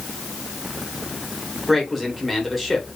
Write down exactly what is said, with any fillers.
Drake was in command of a ship.